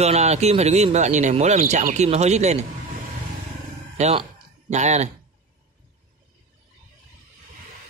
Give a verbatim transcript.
Thường là kim phải đứng im các bạn nhìn này, mỗi lần mình chạm vào kim nó hơi rít lên này, thấy không ạ, nhảy ra này.